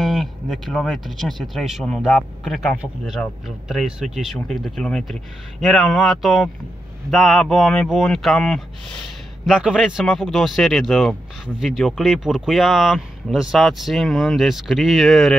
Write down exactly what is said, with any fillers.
de kilometri, cinci sute treizeci și unu, dar cred că am făcut deja trei sute și un pic de kilometri. Ieri am luat-o, da, bă, oameni buni, cam... Dacă vreți să mă apuc de o serie de videoclipuri cu ea, lăsați-mi în descriere.